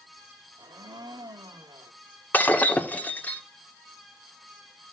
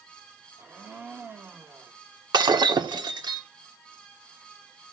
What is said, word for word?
(no speech)